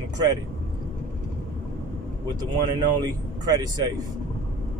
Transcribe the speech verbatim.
credit with the one and only Credit Safe.